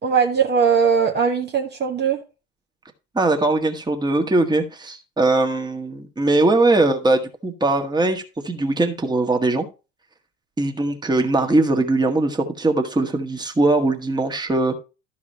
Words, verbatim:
On va dire euh, un week-end sur deux. Ah, d'accord, un week-end sur deux, ok, ok. Euh, mais ouais, ouais, euh, bah du coup, pareil, je profite du week-end pour euh, voir des gens. Et donc, euh, il m'arrive régulièrement de sortir, bah, que ce soit le samedi soir ou le dimanche. euh,